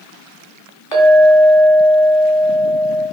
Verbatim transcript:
(no speech)